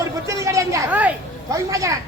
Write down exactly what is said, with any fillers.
ஒரு புத்தகம் கிடையாதுங்க. போய் மகன்